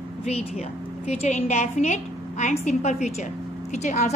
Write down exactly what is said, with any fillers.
read here. Future indefinite and simple future. Future also